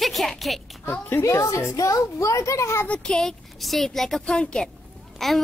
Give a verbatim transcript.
Kit Kat cake. A Kit Kat cake. No, we're gonna have a cake shaped like a pumpkin.